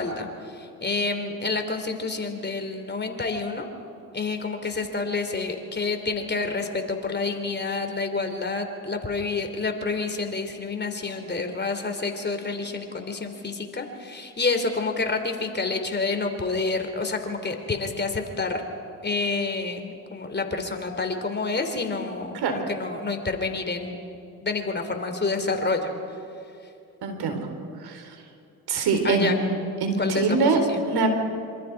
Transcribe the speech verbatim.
Eh, en la Constitución del noventa y uno, eh, como que se establece que tiene que haber respeto por la dignidad, la igualdad, la, prohibi la prohibición de discriminación de raza, sexo, religión y condición física, y eso como que ratifica el hecho de no poder, o sea, como que tienes que aceptar eh, como la persona tal y como es y no, claro. como que no, no intervenir en, de ninguna forma en su desarrollo. Entiendo. Sí, allá, en, en ¿cuál Chile, es la posición? La